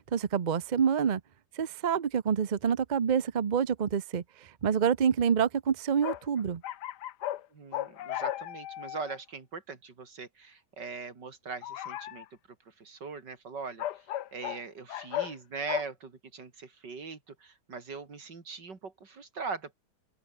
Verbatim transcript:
Então você acabou a semana, você sabe o que aconteceu, tá na tua cabeça, acabou de acontecer, mas agora eu tenho que lembrar o que aconteceu em outubro. Hum, exatamente. Mas olha, acho que é importante você, eh, mostrar esse sentimento para o professor, né, falar: "Olha, eh, eu fiz, né, tudo que tinha que ser feito, mas eu me senti um pouco frustrada